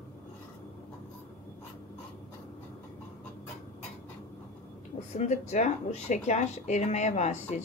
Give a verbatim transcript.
Isındıkça bu şeker erimeye başlayacak.